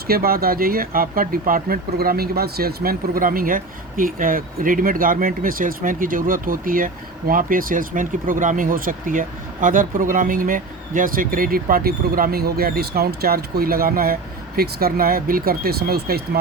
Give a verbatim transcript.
उसके बाद आ जाइए आपका डिपार्टमेंट प्रोग्रामिंग के बाद सेल्समैन प्रोग्रामिंग है कि रेडीमेड गारमेंट में सेल्समैन की ज़रूरत होती है, वहाँ पे सेल्समैन की प्रोग्रामिंग हो सकती है। अदर प्रोग्रामिंग में जैसे क्रेडिट पार्टी प्रोग्रामिंग हो गया, डिस्काउंट चार्ज कोई लगाना है, फिक्स करना है, बिल करते समय उसका इस्तेमाल